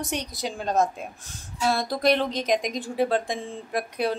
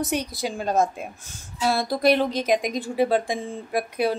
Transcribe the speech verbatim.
उसे ही किचन में लगाते हैं। तो कई लोग ये कहते हैं कि झूठे बर्तन रखे